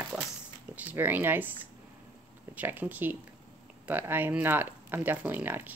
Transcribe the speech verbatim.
necklace, which is very nice, which I can keep, but I am not, I'm definitely not keeping